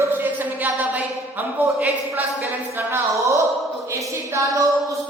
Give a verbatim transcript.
reaction में क्या था भाई, हमको X प्लस बैलेंस करना हो तो एसिड डालो, उस